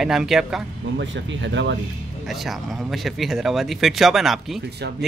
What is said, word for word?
नाम क्या है आपका? मोहम्मद शफी हैदराबादी। अच्छा, मोहम्मद शफी हैदराबादी। फिट शॉप है ना आपकी? Fit shop